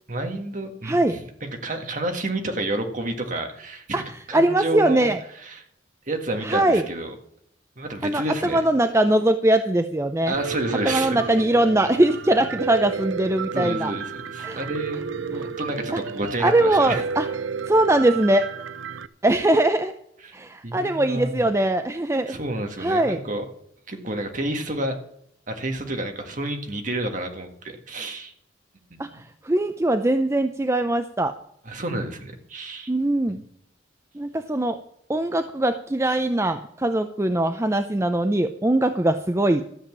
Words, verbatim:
マインド、んはい。なんかか悲しみとか喜びとか、なんかあ、あり感ます情のよね。やつは見たんですけはい。ど、また別あの、頭のですね。中覗くやつですよね。あ、そうです、そうです。頭の中にいろんなキャラクターが住んでるみそうです、そうたいな。です、そうです。あれもとなんかちょっとごちゃになってましたあれも、ね。あ、そうなんですね。いやあれもいいですよー、ね。そうなんですよね。なんか、はい。結構なんかテイストが、あ、テイストというかなんか雰囲気似てるのかなと思って。あ、雰囲気は全然違いました。あ、そうなんですね。うん。なんかその音楽が嫌いな家族の話なのに音楽がすごい